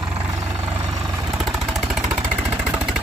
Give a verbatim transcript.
(no speech)